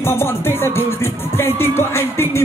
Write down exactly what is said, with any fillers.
मनते त ढुल्दी क्यान्टिनको आन्टी